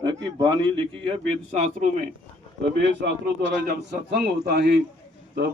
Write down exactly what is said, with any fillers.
की वाणी लिखी है वेद शास्त्रों में। तो वेद शास्त्रों द्वारा जब सत्संग होता है